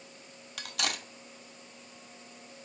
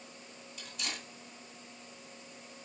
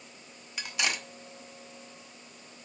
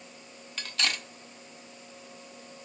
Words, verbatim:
(no speech)